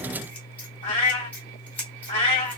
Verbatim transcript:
(no speech)